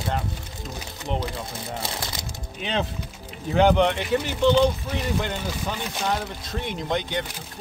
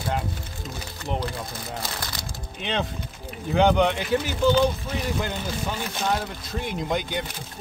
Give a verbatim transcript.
tap to it slowing up and down. If you have a, it can be below freezing, but in the sunny side of a tree, and you might get it to